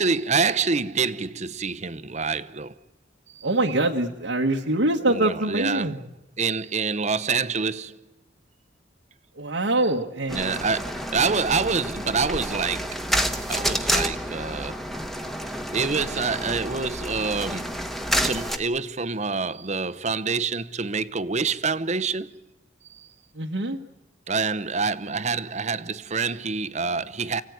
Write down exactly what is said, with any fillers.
I actually did get to see him live though. Oh my god, is, are you serious? That, that's no, amazing. Yeah. In in Los Angeles. Wow. And yeah, I I was I was but I was like I was like uh, it was uh, it was um some, it was from uh, the foundation to Make a Wish Foundation. Mm-hmm. And I I had I had this friend, he uh he had